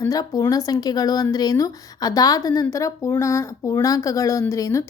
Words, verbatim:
ಅಂದ್ರೆ ಪೂರ್ಣ ಸಂಖ್ಯೆಗಳು ಅಂದ್ರೇನು, ಅದಾದ ನಂತರ ಪೂರ್ಣ ಪೂರ್ಣಾಂಕಗಳು ಅಂದ್ರೇನು